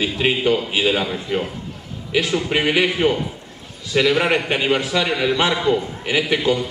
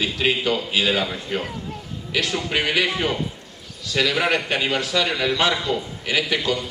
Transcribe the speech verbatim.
distrito y de la región. Es un privilegio celebrar este aniversario en el marco, en este contexto